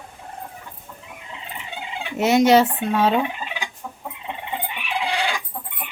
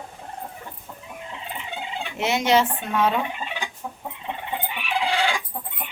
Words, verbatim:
ఏం చేస్తున్నారు?